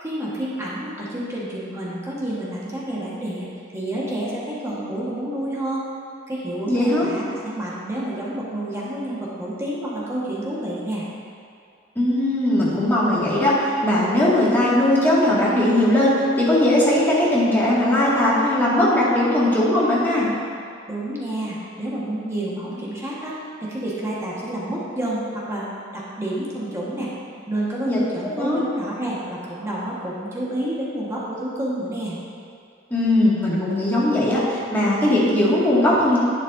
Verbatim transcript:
Khi mà phim ảnh hoặc là chương trình truyền hình có nhiều hình ảnh chắc về bản địa thì giới trẻ sẽ thấy gần gũi và muốn nuôi hơn. Cái hiệu ứng Vậy lan hả? tỏa sẽ mạnh nếu mà giống vật nuôi gắn với nhân vật nổi tiếng hoặc là câu chuyện thú vị nè. Ừm, mình cũng mong là vậy đó. Mà nếu người ta nuôi chó mèo bản địa nhiều lên thì có dễ xảy ra cái tình trạng mà lai tạp hay là mất đặc điểm thuần chủng không bạn ha? Đúng nha, nếu mà nuôi nhiều mà không kiểm soát đó thì cái việc lai tạp sẽ làm mất dần hoặc là đặc điểm thuần chủng nè. Nên có cái Vậy hướng dẫn phổ hả? biến rõ ràng và cộng đồng nó cũng chú ý đến nguồn gốc của thú cưng nữa nè. Ừm, mình cũng nghĩ giống vậy á. Mà cái việc giữ nguồn gốc thuần